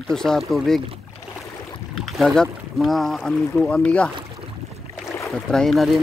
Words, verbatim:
Ito sa tubig dagat mga amigo amiga, so try na din